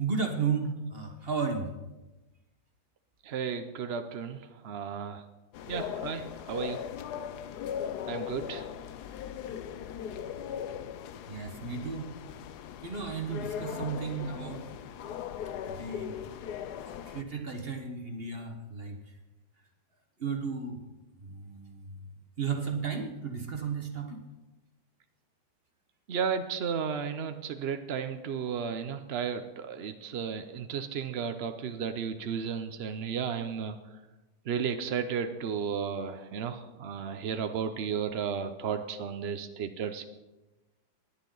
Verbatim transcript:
Good afternoon. Uh, how are you? Hey, good afternoon. Uh, yeah, hi, how are you? I'm good. Yes, me too. You know, I want to discuss something about the theatre culture in India. Like, you want to, you have some time to discuss on this topic? Yeah, it's uh, you know it's a great time to uh, you know try. It's uh, interesting uh, topics that you chosen, and yeah, I'm uh, really excited to uh, you know uh, hear about your uh, thoughts on this theaters.